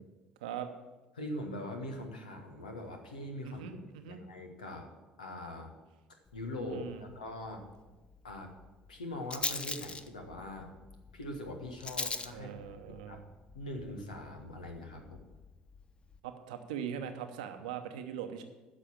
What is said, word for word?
ครับพอดีผมแบบว่ามีคำถามว่าแบบว่าพี่มีคอือฮึวามคิดเห็นอือฮึยังไงกับอ่ายุโรปอืมแล้วก็อ่าพี่มองว่าประเทศไหนที่แบบว่าพี่รู้สึกว่าพี่ชอบถ้าเอให้เป็นแบบอหนึ่งถึงสามอะไรเงี้ยครับผมท็อปท็อปทรีใช่ไหมท็อปสามว่าประเทศยุโรปที่